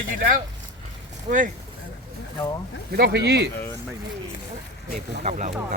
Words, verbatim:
ยินแล้วเฮ้ยไม่ต้องขยี้นี่พุ่งกลับเราพุ่งกลับ